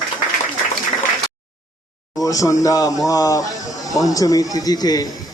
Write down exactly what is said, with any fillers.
সন্ধ্যা মহাপঞ্চমী তিথিতে